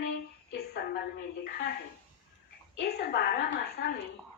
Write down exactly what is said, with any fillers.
ने इस संबंध में लिखा है, इस बारह मासा में